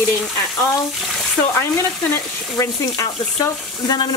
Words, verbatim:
at all. So I'm going to finish rinsing out the soap, then I'm going to